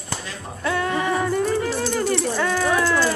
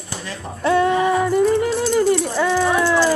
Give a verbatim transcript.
เออนี่นี่นี่นี่เออ